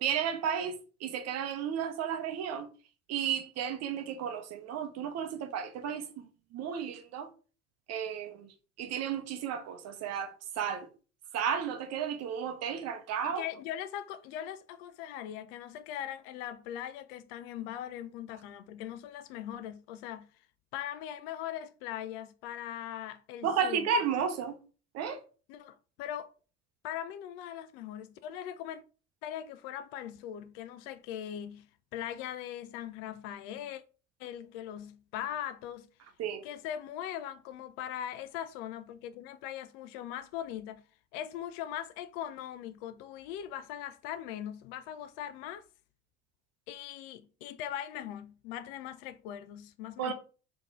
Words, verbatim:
vienen al país y se quedan en una sola región y ya entienden que conocen, ¿no? Tú no conoces este país, este país es muy lindo eh, y tiene muchísimas cosas, o sea, sal, sal, no te quedes de que en un hotel trancado. Que yo, les aco- yo les aconsejaría que no se quedaran en la playa que están en Bávaro y en Punta Cana, porque no son las mejores, o sea, para mí hay mejores playas para el Boca sur. Chica hermoso, ¿eh? No, pero para mí no es una de las mejores. Yo les recomendaría que fuera para el sur, que no sé qué, playa de San Rafael, que Los Patos, Sí. que se muevan como para esa zona, porque tiene playas mucho más bonitas. Es mucho más económico. Tú ir, vas a gastar menos, vas a gozar más y, y te va a ir mejor. Va a tener más recuerdos, más Bueno,